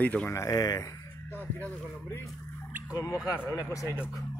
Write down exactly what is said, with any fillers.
Con la, eh. Estaba tirando con lombriz, con mojarra, una cosa de loco.